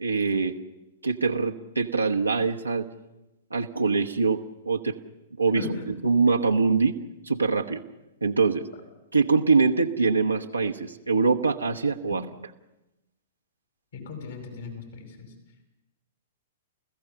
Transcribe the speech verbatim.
eh, que te, te traslades al, al colegio o, te, o visualices un mapa mundi súper rápido. Entonces, ¿qué continente tiene más países? ¿Europa, Asia o África? ¿Qué continente tiene más países?